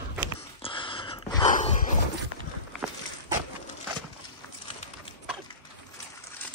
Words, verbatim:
(no speech)